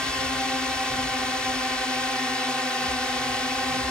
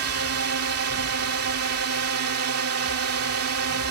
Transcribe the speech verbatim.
(no speech)